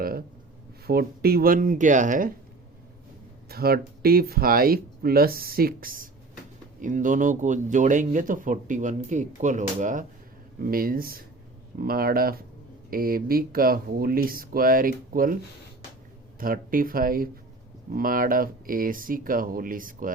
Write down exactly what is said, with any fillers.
Forty one क्या है, thirty five plus six, इन दोनों को जोड़ेंगे तो फोर्टी वन के इक्वल होगा। Means mod of A B का whole square equal thirty five, mod of ए सी का होल स्क्वायर